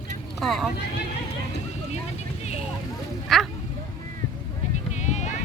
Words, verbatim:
อ๋ออ่ะ